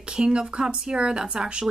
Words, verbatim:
King of Cups here. That's actually